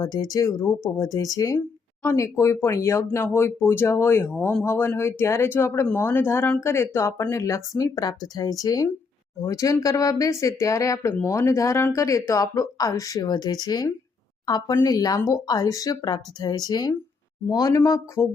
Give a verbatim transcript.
વધે છે, રૂપ વધે છે। અને કોઈ પણ યજ્ઞ હોય, પૂજા હોય, હોમ હવન હોય ત્યારે જો આપણે મૌન ધારણ કરીએ તો આપણને લક્ષ્મી પ્રાપ્ત થાય છે। ભોજન કરવા બેસે ત્યારે આપણે મૌન ધારણ કરીએ તો આપણું આયુષ્ય વધે છે, આપણને લાંબુ આયુષ્ય પ્રાપ્ત થાય છે। મૌનમાં ખૂબ